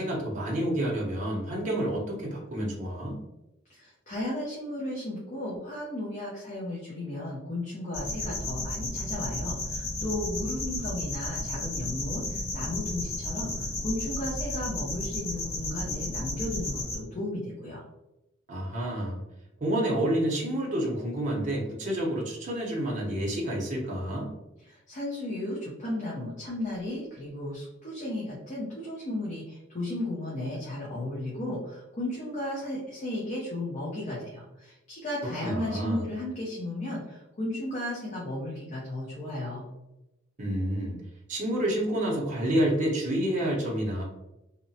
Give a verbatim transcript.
가 더 많이 오게 하려면 환경을 어떻게 바꾸면 좋아? 다양한 식물을 심고 화학 농약 사용을 줄이면 곤충과 새가 더 많이 찾아와요. 또 무릉덩이나 작은 연못, 나무 둥지처럼 곤충과 새가 머물 수 있는 공간을 남겨두는 것도 도움이 되고요. 아하. 공원에 어울리는 식물도 좀 궁금한데 구체적으로 추천해 줄 만한 예시가 있을까? 산수유, 조팝나무, 참나리, 그리고 숙부쟁이 같은 토종식물이 도심 공원에 잘 어울리고 곤충과 사- 새에게 좋은 먹이가 돼요. 키가 다양한 그렇구나. 식물을 함께 심으면 곤충과 새가 머물기가 더 좋아요. 음. 식물을 심고 나서 관리할 때 주의해야 할 점이나